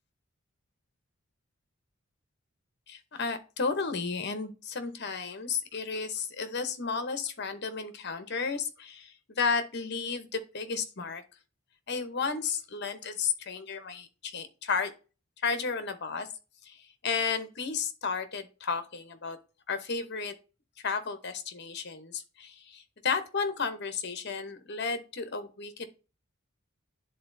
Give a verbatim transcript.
Uh, totally. And sometimes it is the smallest random encounters that leave the biggest mark. I once lent a stranger my cha- char- charger on a bus, and we started talking about our favorite travel destinations. That one conversation led to a week